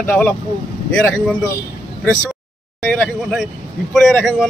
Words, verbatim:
develop a రకంగా ఉందో, press ఏ రకంగా ఉన్నాయి, ఇప్పుడు ఏ రకంగా